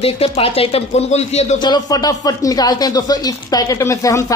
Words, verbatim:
देखते हैं पांच आइटम कौन कौन सी है दोस्तों। चलो फटाफट निकालते हैं दोस्तों इस पैकेट में से हम